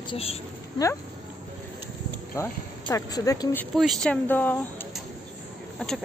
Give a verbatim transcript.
Przecież, nie? Tak? Tak, przed jakimś pójściem do... A czekaj.